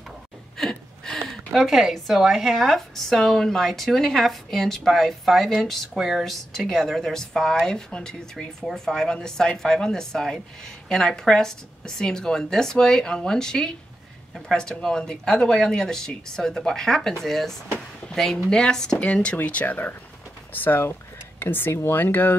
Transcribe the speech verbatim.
Okay, so I have sewn my two and a half inch by five inch squares together. There's five, one, two, three, four, five on this side, five on this side. And I pressed the seams going this way on one sheet and pressed them going the other way on the other sheet. So that what happens is they nest into each other. So you can see one goes